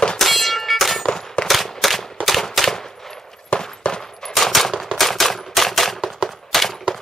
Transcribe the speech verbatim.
(no speech)